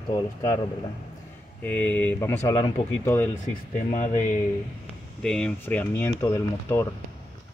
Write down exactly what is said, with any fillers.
todos los carros, ¿verdad? Eh, vamos a hablar un poquito del sistema de, de enfriamiento del motor.